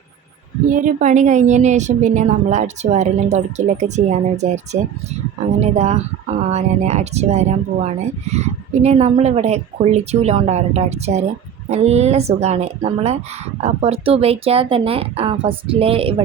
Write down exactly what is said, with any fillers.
ഈ ഒരു പണി കഴിഞ്ഞതിന് ശേഷം പിന്നെ നമ്മൾ അടിച്ചു വാരലും തുടക്കലൊക്കെ ചെയ്യാമെന്ന് വിചാരിച്ച് അങ്ങനെ ഇതാ ഞാൻ അടിച്ചു വാരാൻ പോവാണ്. പിന്നെ നമ്മളിവിടെ കൊള്ളിച്ചൂല കൊണ്ടാണ് കേട്ടോ അടിച്ചാൽ നല്ല സുഖമാണ്. നമ്മൾ പുറത്ത് ഉപയോഗിക്കാതെ തന്നെ ഫസ്റ്റിലെ ഇവിടെ